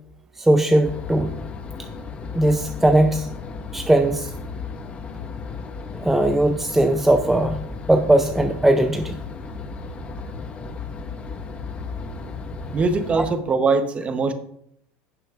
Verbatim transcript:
social tool. This connects strengths uh, youth sense of uh, purpose and identity. Music also provides emotional